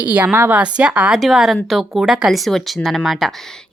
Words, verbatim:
ఈ అమావాస్య ఆదివారంతో కూడా కలిసి వచ్చిందనమాట.